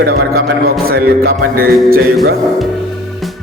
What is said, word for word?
Comment ബോക്സിൽ comment ചെയ്യുക.